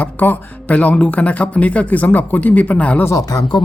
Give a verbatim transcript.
ครับก็ไปลองดูกันนะครับอันนี้ก็คือสำหรับคนที่มีปัญหาแล้วสอบถามก็